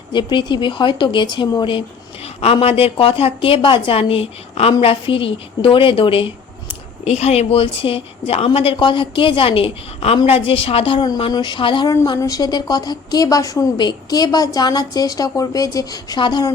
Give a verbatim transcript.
যে পৃথিবী হয়তো গেছে মরে। আমাদের কথা কে বা জানে, আমরা ফিরি দৌড়ে দৌড়ে। এখানে বলছে যে আমাদের কথা কে জানে, আমরা যে সাধারণ মানুষ, সাধারণ মানুষদের কথা কে বা শুনবে, কে বা জানার চেষ্টা করবে যে সাধারণ